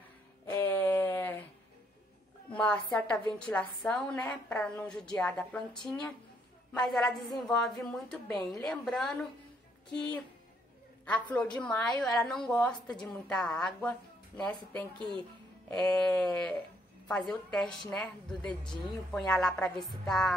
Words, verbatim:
é, uma certa ventilação, né, para não judiar da plantinha, mas ela desenvolve muito bem. Lembrando que a flor de maio, ela não gosta de muita água, né, você tem que é, fazer o teste, né, do dedinho, põe lá para ver se tá